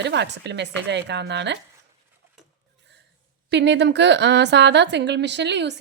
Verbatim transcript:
ഒരു വാട്സപ്പിൽ മെസ്സേജ് അയക്കാവുന്നതാണ്. പിന്നെ നമുക്ക് സാധാ സിംഗിൾ മെഷീനിൽ യൂസ്